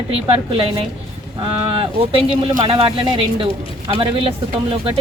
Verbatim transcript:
Tree పార్కులు అయినాయి. Open జిమ్లు మన వాటిలోనే రెండు, అమరవీళ్ళ స్థూపంలో ఒకటి,